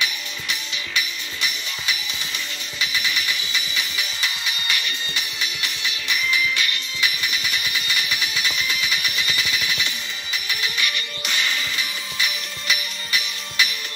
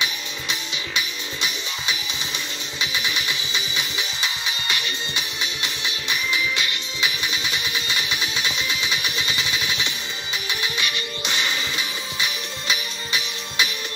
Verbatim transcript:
(no speech)